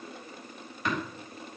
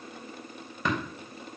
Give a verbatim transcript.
(no speech)